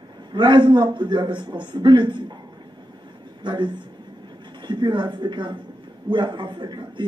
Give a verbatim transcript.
rising up to their responsibility that is keeping Africa where Africa is.